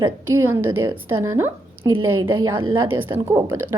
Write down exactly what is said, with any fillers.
ಪ್ರತಿಯೊಂದು ದೇವಸ್ಥಾನನೂ ಇಲ್ಲೇ ಇದೆ, ಎಲ್ಲ ದೇವಸ್ಥಾನಕ್ಕೂ ಹೋಗ್ಬೋದು.